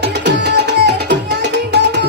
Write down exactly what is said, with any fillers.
(no speech)